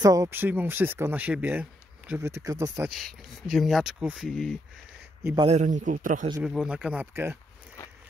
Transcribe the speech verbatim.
co przyjmą wszystko na siebie, żeby tylko dostać ziemniaczków i, i baleroników trochę, żeby było na kanapkę.